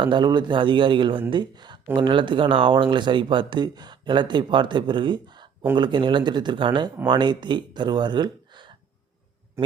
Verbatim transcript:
அந்த அலுவலகத்தின் அதிகாரிகள் வந்து உங்கள் நிலத்துக்கான ஆவணங்களை சரிபார்த்து நிலத்தை பார்த்த பிறகு உங்களுக்கு நிலத்திட்டத்திற்கான மானியத்தை தருவார்கள்.